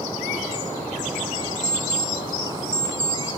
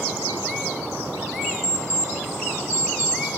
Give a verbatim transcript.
(no speech)